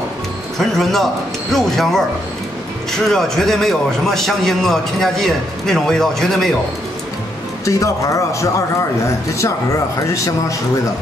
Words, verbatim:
纯纯的肉香味儿，吃着绝对没有什么香精啊、添加剂那种味道，绝对没有。这一大盘啊是二十二元，这价格啊还是相当实惠的。